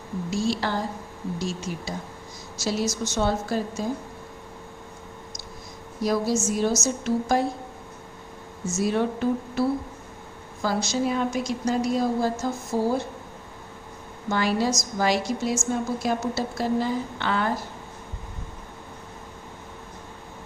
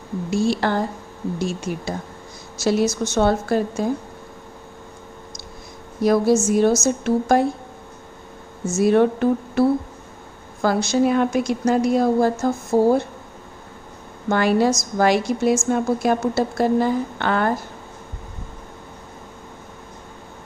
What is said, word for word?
D R D theta. चलिए इसको solve करते हैं। यह हो गया ज़ीरो से to pi, zero two to. Function यहाँ पे कितना दिया हुआ था, फोर, माइनस वाई की प्लेस में आपको क्या पुटअप करना है, आर,